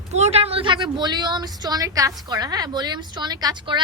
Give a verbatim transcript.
পুরোটার মধ্যে থাকবে ভলিউম স্টোনের কাজ করা, হ্যাঁ ভলিউম স্টোনের কাজ করা